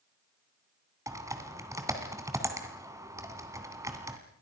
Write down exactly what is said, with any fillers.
(no speech)